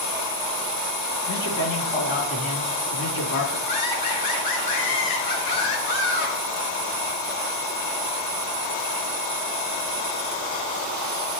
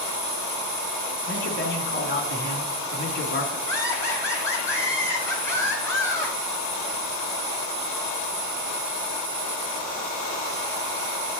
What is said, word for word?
Mister Benyon called out to him, Mister Barker.